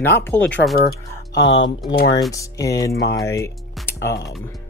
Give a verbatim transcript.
not pull a Trevor um, Lawrence in my um,